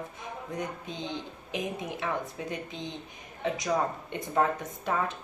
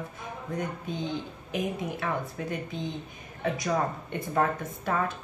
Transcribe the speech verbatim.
whether it be anything else, whether it be a job, it's about the start